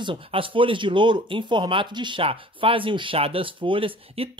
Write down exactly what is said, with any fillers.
as folhas de louro em formato de chá, fazem o chá das folhas e